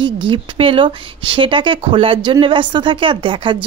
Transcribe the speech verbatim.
কি গিফট পেলো সেটাকে খোলার জন্য ব্যস্ত থাকে আর দেখার